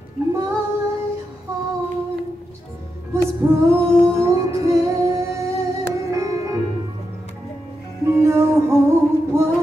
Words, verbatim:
My heart was broken. No hope was